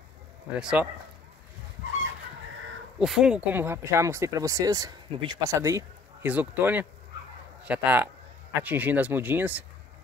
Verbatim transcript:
Olha só. O fungo, como já mostrei para vocês no vídeo passado aí, Rhizoctonia, já está atingindo as mudinhas.